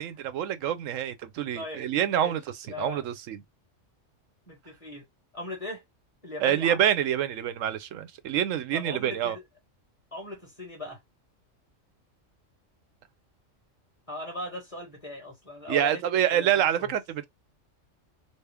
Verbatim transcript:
انت انا بقول لك جواب نهائي، انت بتقول ايه؟ طيب الين عملة ماشي الصين، عملة لا، الصين. متفقين. عملة ايه؟ آه، الياباني يا عم. الياباني الياباني الياباني معلش ماشي، الين الين طب الياباني عملة اه. ال- عملة الصيني بقى. اه انا بقى ده السؤال بتاعي اصلا يعني طب الاولاني إيه؟ لا لا، على فكره انت